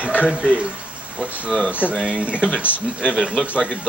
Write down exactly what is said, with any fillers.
It could be. What's the saying? If it's if it looks like it